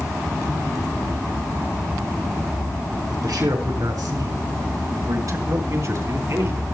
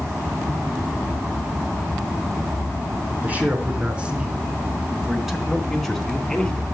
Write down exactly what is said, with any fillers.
The sheriff would not see, for he took no interest in anything.